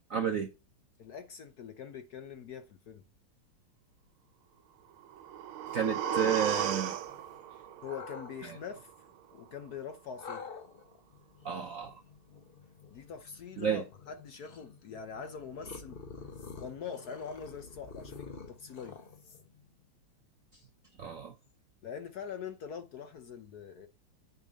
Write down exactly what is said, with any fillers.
عمل ايه؟ الاكسنت اللي كان بيتكلم بيها في الفيلم. كانت اه هو كان بيخبف وكان بيرفع صوته. آه، دي تفصيلة رايق. محدش ياخد، يعني عايز ممثل قناص عينه عاملة زي الصقر عشان يجيب التفصيلة دي. اه، لأن فعلا أنت لو تلاحظ ال-